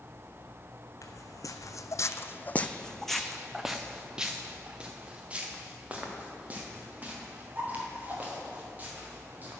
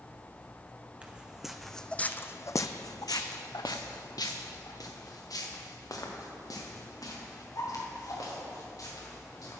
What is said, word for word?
(no speech)